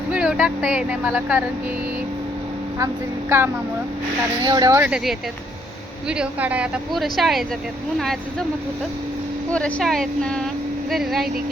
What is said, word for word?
Video टाकता येत नाही मला, कारण की आमचं कामामुळं, कारण एवढ्या ऑर्डर येतात व्हिडिओ काढाय. आता पोरं शाळेत जातात, उन्हाळ्याचं जमत होतं, पोरं शाळेतनं घरी राहिली की